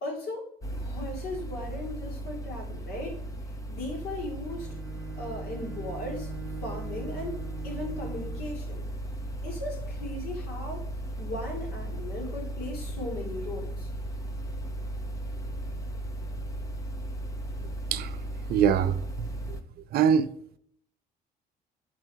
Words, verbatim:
Also, horses weren't just for travel, right? They were used uh, in wars, farming, and even communication. It's just crazy how one animal could play so many roles. Yeah. And